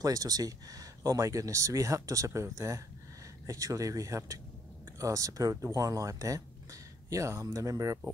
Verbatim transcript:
place to see. Oh my goodness, we have to support there. Actually we have to uh, support the wildlife there. Yeah, I'm the member of